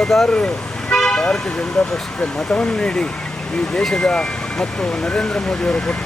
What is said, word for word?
ಮತದಾರರು ಭಾರತೀಯ ಜನತಾ ಪಕ್ಷಕ್ಕೆ ಮತವನ್ನು ನೀಡಿ ಈ ದೇಶದ ಮತ್ತು ನರೇಂದ್ರ ಮೋದಿಯವರು ಕೊಟ್ಟ